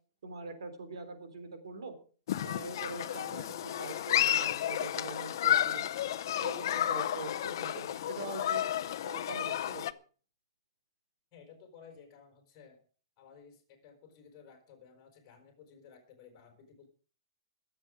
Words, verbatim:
তোমার একটা ছবি আঁকার প্রতিযোগিতা করলো, হ্যাঁ এটা তো করাই যায়, কারণ হচ্ছে আমাদের একটা প্রতিযোগিতা রাখতে হবে। আমরা হচ্ছে গানের প্রতিযোগিতা রাখতে পারি বা আবৃত্তি